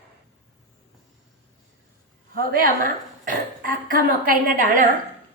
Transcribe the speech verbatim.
હવે આમાં આખા મકાઈના દાણા